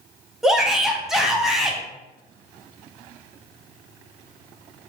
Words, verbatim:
What are you doing?